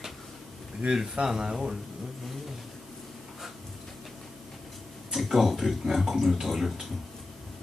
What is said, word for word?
Hur fan är det? Det är gapigt när jag kommer ut av rutan.